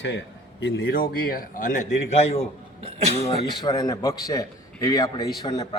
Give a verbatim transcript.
છે એ નિરોગી અને દીર્ઘાયુ ઈશ્વર એને બક્ષે એવી આપણે ઈશ્વરને